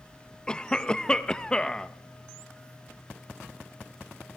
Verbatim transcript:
(no speech)